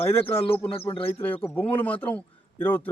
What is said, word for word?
ఐదు ఎకరాల లోపు ఉన్నటువంటి రైతుల యొక్క భూములు మాత్రం ఈరోజు